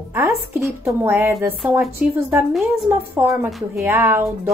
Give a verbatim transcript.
As criptomoedas são ativos da mesma forma que o real,